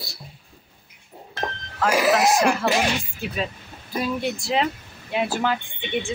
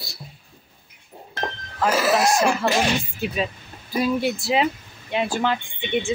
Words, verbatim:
Arkadaşlar hava mis gibi. Dün gece, yani cumartesi gecesi